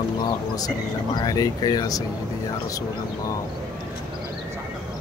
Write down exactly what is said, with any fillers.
अल्लाह वसल्लम अलैका या सय्यदी या रसूल अल्लाह।